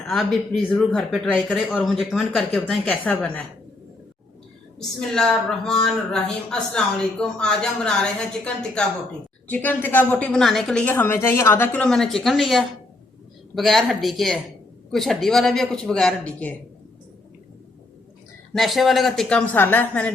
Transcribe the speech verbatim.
आप भी प्लीज़ ज़रूर घर पे ट्राई करें और मुझे कमेंट करके बताएं कैसा बना है। बिस्मिल्लाहिर्रहमानिर्रहीम, अस्सलाम वालेकुम। आज हम बना रहे हैं चिकन टिक्का बोटी। चिकन टिक्का बोटी बनाने के लिए हमें चाहिए आधा किलो मैंने चिकन लिया, बगैर हड्डी के है, कुछ हड्डी वाला भी है कुछ बगैर हड्डी के है। नशे वाले का टिक्का मसाला है मैंने